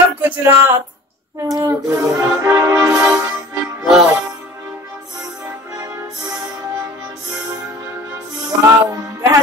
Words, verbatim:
गुजरात वाह वाह